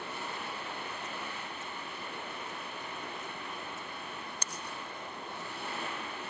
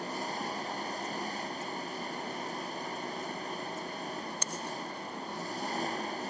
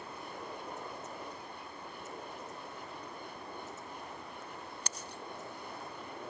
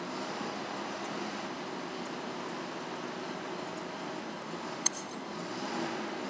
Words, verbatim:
(no speech)